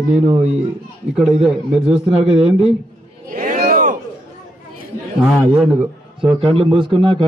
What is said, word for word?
నేను ఇక్కడ ఇదే మీరు చూస్తున్నారు కదా, ఏంది ఏనుగు. సో కళ్ళు మూసుకున్నా